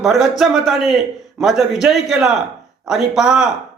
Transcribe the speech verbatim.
भरगच्च मताने माझा विजय केला. आणि पहा